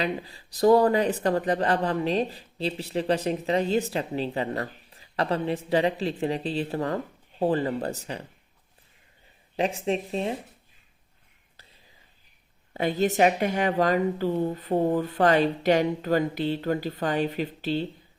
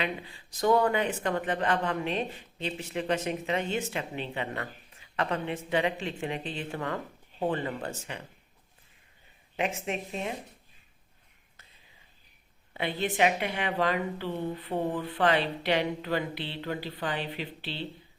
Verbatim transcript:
And so on है। इसका मतलब अब हमने ये पिछले क्वेश्चन की तरह ये स्टेप नहीं करना, अब हमने डायरेक्ट लिख देना कि ये तमाम होल नंबर्स हैं। नेक्स्ट देखते हैं, ये सेट है one two four five ten twenty twenty five fifty